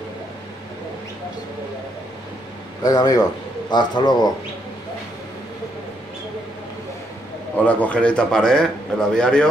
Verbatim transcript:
Venga, amigos, hasta luego. Ahora cogeré y taparé el aviario.